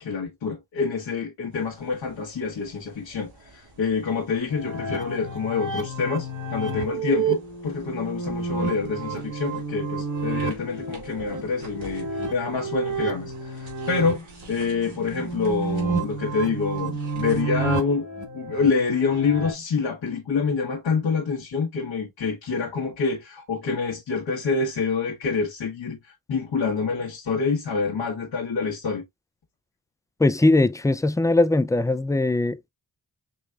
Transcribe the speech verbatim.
que la lectura, en, ese, en temas como de fantasías y de ciencia ficción. Eh, como te dije, yo prefiero leer como de otros temas cuando tengo el tiempo, porque pues no me gusta mucho leer de ciencia ficción, porque pues evidentemente como que me da pereza y me, me da más sueño que ganas. Pero, eh, por ejemplo, lo que te digo, vería un, leería un libro si la película me llama tanto la atención que, me, que quiera como que, o que me despierte ese deseo de querer seguir vinculándome en la historia y saber más detalles de la historia. Pues sí, de hecho esa es una de las ventajas de,